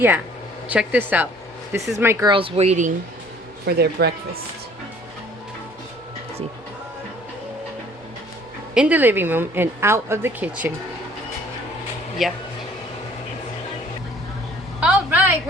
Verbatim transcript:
Yeah, check this out. This is my girls waiting for their breakfast. See? In the living room and out of the kitchen. Yep. All right.